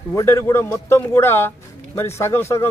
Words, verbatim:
ఒడ్డరి కూడా మొత్తం కూడా మరి సగం సగం